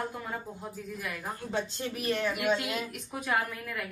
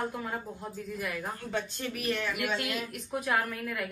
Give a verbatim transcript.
साल तो हमारा बहुत बिजी जाएगा, बच्चे भी है, ये इसको चार महीने रह